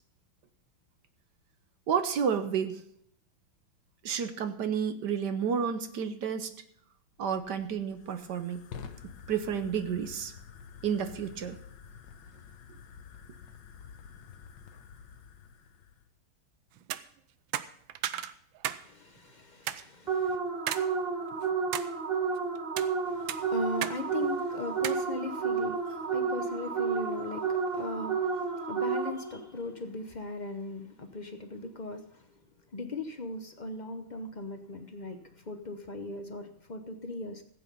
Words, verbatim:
What's your view? Should company rely more on skill test or continue performing preferring degrees in the future? Uh, I think uh, personally feel I personally feel you know like uh, a balanced approach would be fair and appreciable because degree shows a long-term commitment like four to five years or four to three years